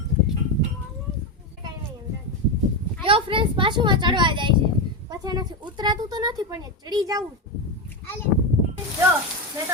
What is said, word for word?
જો ફ્રેન્ડ્સ પાછું માં ચડવા જાય છે, પછી એનાથી ઉતરાતું તો નથી પણ એ ચડી જવું. જો